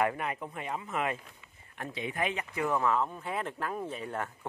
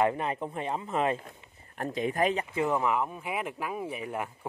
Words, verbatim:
Hôm nay cũng hơi ấm hơi. Anh chị thấy dắt trưa mà ông hé được nắng như vậy là